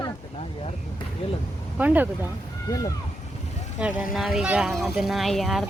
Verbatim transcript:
ಕೊಂಡೋಗುದಾ ನೋಡ ನಾವೀಗ ಅದನ್ನ ಯಾರ್ದು